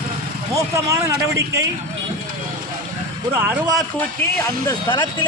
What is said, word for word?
மோசமான நடவடிக்கை. ஒரு அருவா தூக்கி அந்த ஸ்தலத்தில்